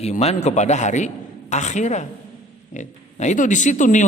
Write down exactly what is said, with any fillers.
iman kepada hari akhirat. Nah itu di situ nilai